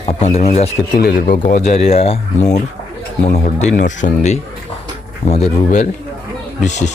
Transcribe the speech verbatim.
আপনাদের মধ্যে আজকে তুলে দেব গজারিয়া মোড় মনোহরদী নরসন্দী আমাদের রুবেল বিশেষ